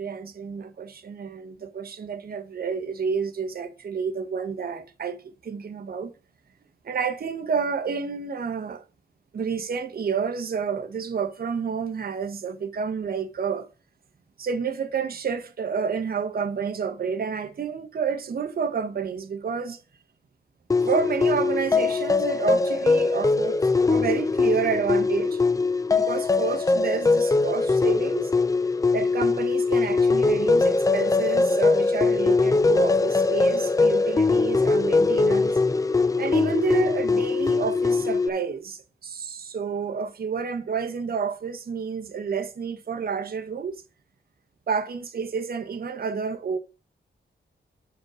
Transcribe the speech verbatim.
answering my question, and the question that you have ra- raised is actually the one that I keep thinking about. And I think uh, in uh, recent years, uh, this work from home has uh, become like a significant shift uh, in how companies operate. And I think uh, it's good for companies because for many organizations, it actually offers a very clear advantage because first, there's this cost savings that companies can actually reduce expenses uh, which are related to office space, utilities, and maintenance, and even their uh, daily office supplies. So, a fewer employees in the office means less need for larger rooms, parking spaces, and even other